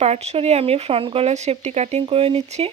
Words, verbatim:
Part সরিয়ে আমি front গলার শেপটি কাটিং করে নিচ্ছি।